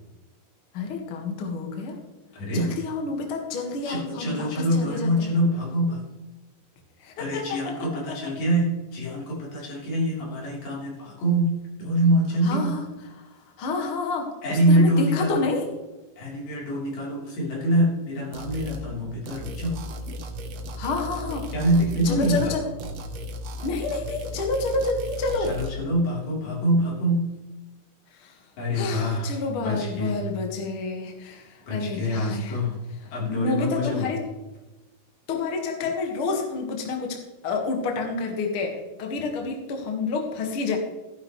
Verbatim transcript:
अरे काम तो हो गया। अरे! जल्दी आओ नोबिता, जल्दी च आओ, हम चलो, वापस चलो चले डोरेमोन जाते हैं। चलो भागो, भागो। अरे जियान को पता चल गया है, जियान को पता चल गया है ये हमारा ही काम है, भागो डोरेमोन हाँ, जल्दी। हाँ। हाँ, हाँ, हाँ। उसने एनीवेयर हमें डोर देखा तो निकालो, नहीं? एनीवेयर डोर निकालो, उसे लग रहा है मेरा नाम ले रहा था नोबिता, रुक जाओ। हाँ, हाँ, क्या है हाँ। दिख तो चलो, नहीं चलो, रहा? चलो। नहीं, नहीं, नहीं, चलो, चलो, जल्दी चलो। चलो, चलो, भागो, भागो, भागो। अरे वाह! चलो बच गए, बाल-बाल बचे। बच अरे गए आज यार! तो। अब डोरेमोन नोबिता मुझे तुम्हारे तुम्हारे चक्कर में रोज़ हम कुछ ना कुछ अ, ऊट-पटांग कर देते हैं। कभी ना कभी तो हम लोग फँस ही जाएँ।